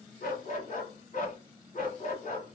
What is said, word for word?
(no speech)